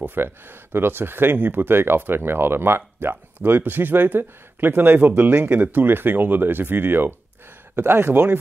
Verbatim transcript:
forfait. Doordat ze geen hypotheekaftrek meer hadden. Maar ja, wil je het precies weten? Klik dan even op de link in de toelichting onder deze video. Het eigen woning